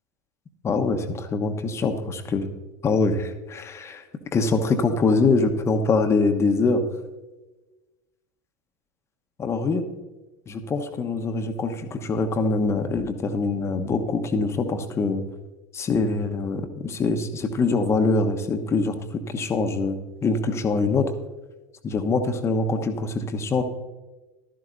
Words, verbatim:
Ah ouais, c'est une très bonne question parce que, ah ouais, question très composée, je peux en parler des heures. Alors oui, je pense que nos origines cultu- culturelles quand même, euh, elles déterminent euh, beaucoup qui nous sommes parce que c'est euh, c'est c'est plusieurs valeurs et c'est plusieurs trucs qui changent euh, d'une culture à une autre. C'est-à-dire moi personnellement, quand tu me poses cette question,